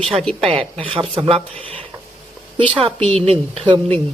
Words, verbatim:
วิชาที่แปดนะครับสำหรับวิชาปีหนึ่งเทอมหนึ่ง